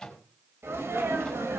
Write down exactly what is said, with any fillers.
(no speech)